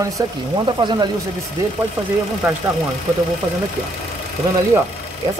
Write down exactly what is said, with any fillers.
Isso aqui, o Juan tá fazendo ali o serviço dele, pode fazer aí à vontade, tá, Juan? Enquanto eu vou fazendo aqui, ó. Tá vendo ali, ó? Essa